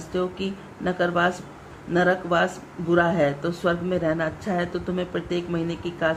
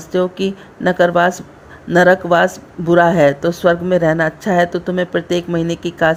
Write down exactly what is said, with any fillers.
समझते हो कि नरकवास नरकवास बुरा है तो स्वर्ग में रहना अच्छा है, तो तुम्हें प्रत्येक महीने की काशी